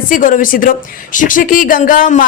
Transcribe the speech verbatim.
ಗೌರವಿಸಿದರು. ಶಿಕ್ಷಕಿ ಗಂಗಾ